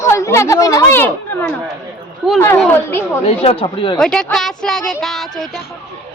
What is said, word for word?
হলদি লাগাবে না ফুল হলদি হলদি ওইটা কাঁচ লাগে কাঁচ ওইটা